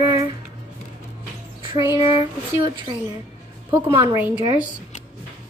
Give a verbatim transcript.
Trainer. Let's see what trainer. Pokemon Rangers.